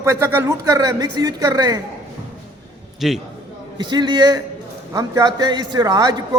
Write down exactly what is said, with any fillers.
पैसा का लूट कर रहे हैं, मिक्स यूज कर रहे हैं जी। इसीलिए हम चाहते हैं इस राज को